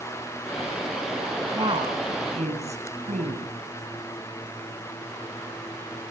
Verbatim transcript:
That is clear.